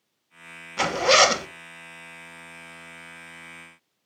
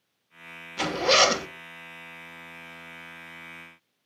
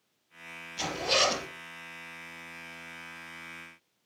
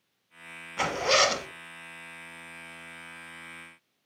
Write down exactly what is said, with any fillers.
(no speech)